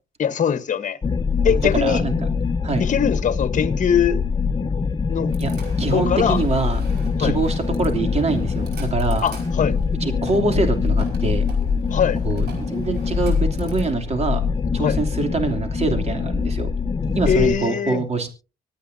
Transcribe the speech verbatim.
いや、そうですよね。え、逆にはい、いけるんですか、その研究のいや、基本的には希望したところでいけないんですよ。だから、はい、うち公募制度っていうのがあって、はい、こう全然違う別の分野の人が挑戦するためのなんか制度みたいなのがあるんですよ。今それにこう応募し